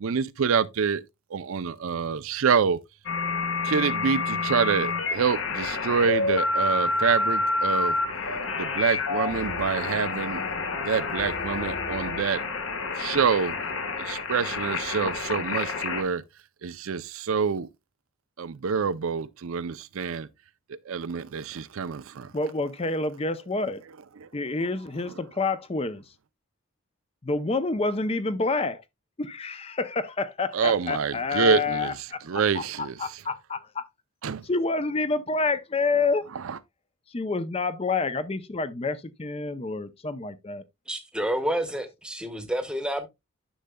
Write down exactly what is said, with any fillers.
when it's put out there on, on a uh, show, could it be to try to help destroy the uh, fabric of the black woman by having that black woman on that show expressing herself so much to where it's just so unbearable to understand the element that she's coming from? Well, well, Caleb, guess what? Here's, here's the plot twist. The woman wasn't even black. Oh, my goodness gracious. She wasn't even black, man. She was not black. I think she like Mexican or something like that. Sure wasn't. She was definitely not